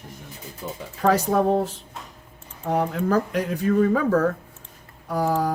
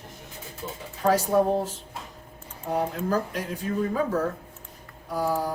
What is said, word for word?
price levels. Um, and, and if you remember, uh,